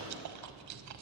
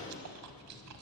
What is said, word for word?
(no speech)